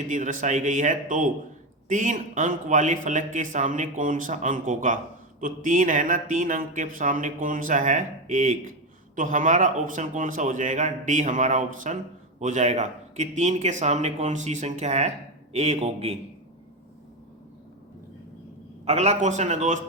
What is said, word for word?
स्थिति दर्शाई गई है तो तीन अंक वाले फलक के सामने कौन सा अंक होगा? तो तीन है ना, तीन अंक के सामने कौन सा है? एक। तो हमारा ऑप्शन कौन सा हो जाएगा? डी हमारा ऑप्शन हो जाएगा कि तीन के सामने कौन सी संख्या है? एक होगी। अगला क्वेश्चन है दोस्त,